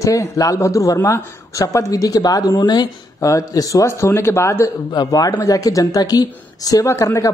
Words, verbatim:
थे लाल बहादुर वर्मा। शपथ विधि के बाद उन्होंने स्वस्थ होने के बाद वार्ड में जाके जनता की सेवा करने का